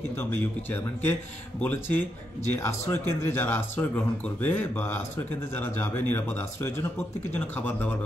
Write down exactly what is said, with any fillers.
কিন্তু আমরা ইউপি চেয়ারম্যানকে বলেছি যে আশ্রয় কেন্দ্রে যারা আশ্রয় গ্রহণ করবে বা আশ্রয় কেন্দ্রে যারা যাবে নিরাপদ আশ্রয়ের জন্য প্রত্যেকের জন্য খাবার দাবার